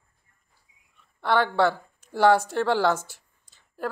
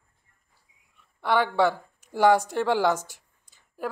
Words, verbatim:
আরেকবার লাস্ট, এবার লাস্ট।